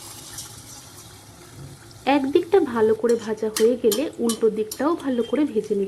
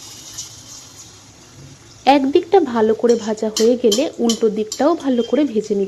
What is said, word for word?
একদিকটা ভালো করে ভাজা হয়ে গেলে উল্টো দিকটাও ভালো করে ভেজে নিতে